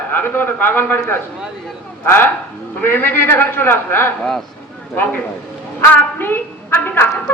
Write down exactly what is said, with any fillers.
আমি তোমাদের বাগান বাড়িতে আছি। হ্যাঁ, তুমি ইমিডিয়েট এখানে চলে আসবে। হ্যাঁ, ওকে। আপনি আপনি কাকা